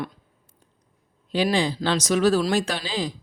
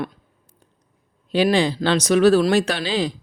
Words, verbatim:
என்ன, நான் சொல்வது உண்மைத்தானே?